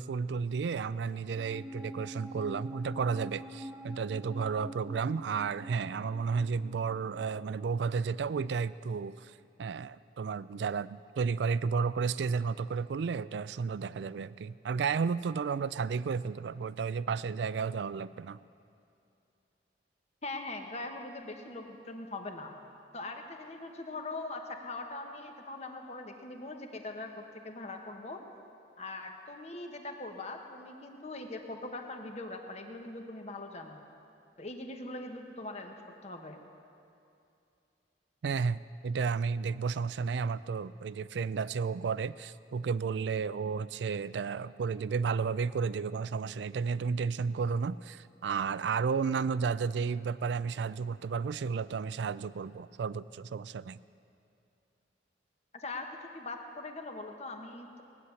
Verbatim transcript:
ফুল টুল দিয়ে আমরা নিজেরাই একটু ডেকোরেশন করলাম, ওটা করা যাবে, এটা যেহেতু ঘরোয়া প্রোগ্রাম। আর হ্যাঁ আমার মনে হয় যে বর মানে বউ ভাতে যেটা ওইটা একটু তোমার যারা তৈরি করে একটু বড় করে স্টেজের মতো করে করলে ওটা সুন্দর দেখা যাবে আর কি। আর গায়ে হলুদ তো ধরো আমরা ছাদেই করে ফেলতে পারবো, ওটা ওই যে পাশের জায়গায়ও যাওয়ার লাগবে না। হ্যাঁ হ্যাঁ, গায়ে হলুদে বেশি লোকজন হবে না। তো আরেকটা জিনিস হচ্ছে ধরো, আচ্ছা খাওয়াটাও নিয়ে এটা তাহলে আমরা পরে দেখে নিবো যে কেটারার থেকে ভাড়া করব। আর তুমি যেটা করবা, তুমি কিন্তু এই যে ফটোগ্রাফার ভিডিওগ্রাফার এগুলো কিন্তু তুমি ভালো জানো, তো এই জিনিসগুলো কিন্তু তোমার অ্যারেঞ্জ করতে হবে। হ্যাঁ হ্যাঁ, এটা আমি দেখবো, সমস্যা নাই। আমার তো ওই যে ফ্রেন্ড আছে ও করে, ওকে বললে ও হচ্ছে এটা করে দেবে, ভালোভাবেই করে দেবে, কোনো সমস্যা নেই, এটা নিয়ে তুমি টেনশন করো না। আর আরো অন্যান্য যা যা যেই ব্যাপারে আমি সাহায্য করতে পারবো সেগুলো তো আমি সাহায্য করব সর্বোচ্চ, সমস্যা নেই। আচ্ছা আর কিছু কি বাদ পড়ে গেল বলো তো, আমি